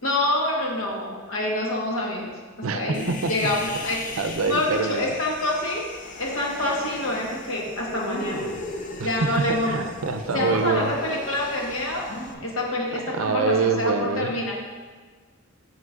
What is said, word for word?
No, no, no, ahí no somos amigos. O sea, ahí llegamos, ahí, Hasta ahí mejor dicho, es termina. tanto así, es tanto así, Lorenzo, que hasta mañana. Ya no hablemos más. Si Hasta vamos a hablar de luego. películas de miedo, esta, pel- esta conversación Adiós, se va por Dani. terminar.